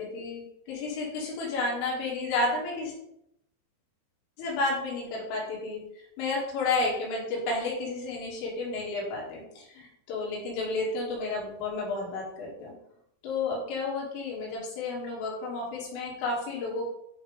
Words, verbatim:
थी, किसी से किसी को जानना भी नहीं, ज़्यादा मैं किसी से बात भी नहीं कर पाती थी। मेरा थोड़ा है कि मैं जब पहले किसी से इनिशिएटिव नहीं ले पाते, तो लेकिन जब लेती हूँ तो मेरा बहुत मैं बहुत बात करती हूँ। तो अब क्या हुआ कि मैं जब से हम लोग वर्क फ्रॉम ऑफिस में, काफ़ी लोगों